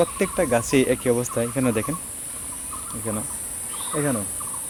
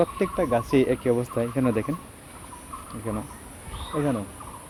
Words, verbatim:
প্রত্যেকটা গাছে একই অবস্থা। এখানে দেখেন, এখানে এখানেও